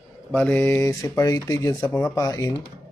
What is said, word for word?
Bale, separated yan sa mga pain.